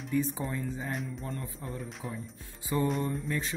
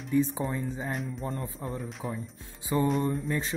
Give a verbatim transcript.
these coins and one of our coin. So make sure